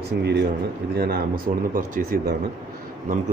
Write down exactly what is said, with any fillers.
Video ആണ്. ഇത് ഞാൻ ആമസോണിൽ നിന്ന് പർച്ചേസ് ചെയ്തതാണ്. നമുക്ക്